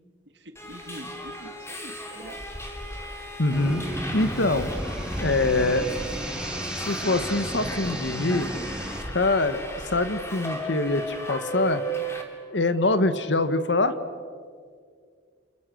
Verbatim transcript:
e fica e ri, e ri, só isso, né? Uhum. Então, é, se fosse só filme de rir, cara, sabe o filme que eu ia te passar? É Norbert, já ouviu falar?